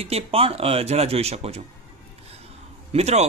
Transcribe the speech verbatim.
તે પણ જરા જોઈ શકો છો. મિત્રો,